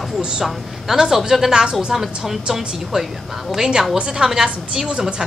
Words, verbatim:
护霜。然后那时候我不就跟大家说我是他们终终极会员嘛？我跟你讲，我是他们家什么几乎什么产